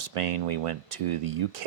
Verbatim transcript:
Spain, we went to the U K.